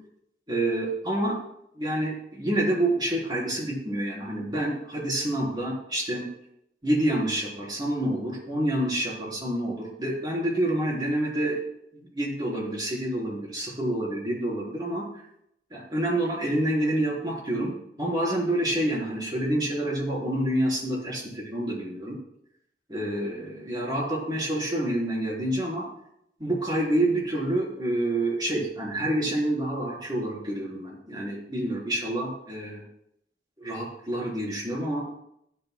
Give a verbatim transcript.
Eee, ama yani yine de bu şey kaygısı bitmiyor yani. Hani ben hadi sınavda işte yedi yanlış yaparsam ne olur? on yanlış yaparsam ne olur? De ben de diyorum hani denemede yedi de olabilir, sekiz de olabilir, sıfır da olabilir, bir de olabilir ama ya önemli olan elinden geleni yapmak diyorum. Ama bazen böyle şey yani hani söylediğim şeyler acaba onun dünyasında ters mi tepiyor onu da bilmiyorum. Eee, ya rahatlatmaya çalışıyorum elimden geldiğince ama bu kaygıyı bir türlü, eee, şey, hani, her geçen gün daha da artıyor olarak görüyorum ben. Yani bilmiyorum inşallah, eee, rahatlar diye düşünüyorum ama